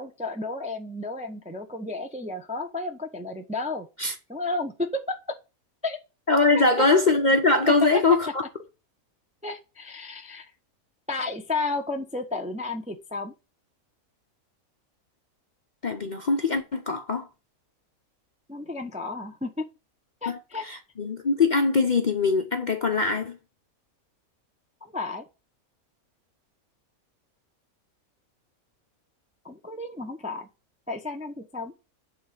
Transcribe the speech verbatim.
Cho đố em đố em phải đố câu dễ chứ giờ khó quá em có trả lời được đâu, đúng không? Thôi giờ có sự lựa chọn câu dễ câu khó. Tại sao con sư tử nó ăn thịt sống? Tại vì nó không thích ăn cỏ. Nó không thích ăn cỏ hả? Mình không thích ăn cái gì thì mình ăn cái còn lại. Không phải. Cũng có lý mà không phải. Tại sao nó ăn thịt sống?